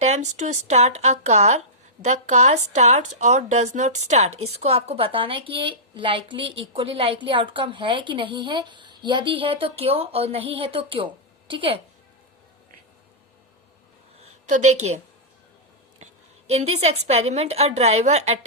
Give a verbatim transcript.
attempts to start a car, the car starts or does not start। इसको आपको बताना है कि ये likely, equally likely outcome है कि नहीं है, यदि है तो क्यों और नहीं है तो क्यों। ठीक है, तो देखिए, in this experiment a driver